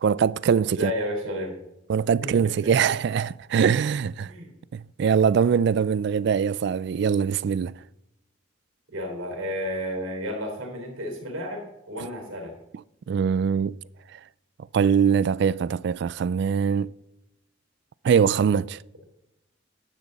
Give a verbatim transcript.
ولقد كلمتك يا لا يا باشا غالي. ولقد كلمتك يا يلا ضمنا ضمنا غذاء يا صاحبي، يلا بسم الله. يلا آه يلا خمن انت اسم لاعب وانا هسألك. أمم، قل دقيقة دقيقة خمن. أيوة خمنت.